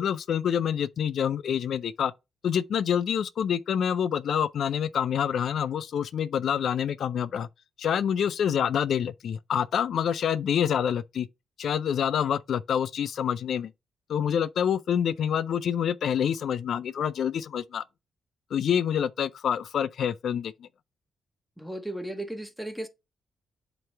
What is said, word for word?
मतलब उस फ़िल्म को जब मैंने जितनी यंग एज में देखा, तो जितना जल्दी उसको देखकर मैं वो बदलाव अपनाने में कामयाब रहा ना, वो सोच में एक बदलाव लाने में कामयाब रहा, शायद मुझे उससे ज़्यादा देर लगती। आता मगर शायद देर ज़्यादा लगती, शायद ज़्यादा वक़्त लगता उस चीज़ समझने में। तो मुझे लगता है वो फ़िल्म देखने के बाद वो चीज़ मुझे पहले ही समझ में आ गई, थोड़ा जल्दी समझ में आ गई। तो ये मुझे लगता है एक फ़ा फ़र्क है फ़िल्म देखने का। बहुत ही बढ़िया। देखिए, जिस तरीके